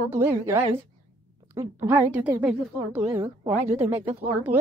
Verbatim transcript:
Blue, guys. Why did they make the floor blue? Why did they make the floor blue?